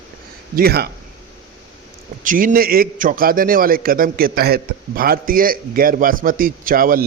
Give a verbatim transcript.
जी हाँ, चीन ने एक चौंका देने वाले कदम के तहत भारतीय गैर बासमती चावल